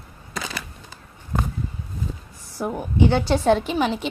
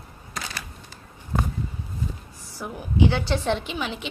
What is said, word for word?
so ఇది వచ్చేసరికి మనకి